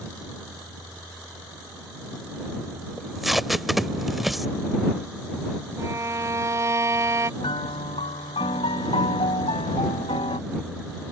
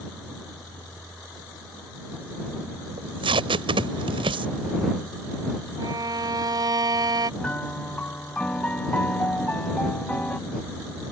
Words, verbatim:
(no speech)